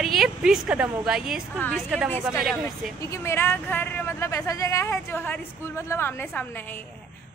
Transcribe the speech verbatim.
ये बीस कदम होगा, ये स्कूल बीस हाँ, कदम होगा मेरे घर से, क्योंकि मेरा घर मतलब ऐसा जगह है जो हर स्कूल मतलब आमने सामने है।